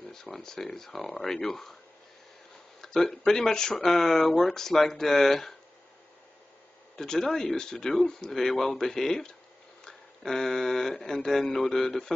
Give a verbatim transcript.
This one says, how are you? So it pretty much uh, works like the the Jedi used to do, very well behaved. Uh, and then no, the, the